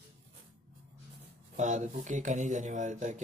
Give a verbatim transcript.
पादपों की खनिज अनिवार्यता क्या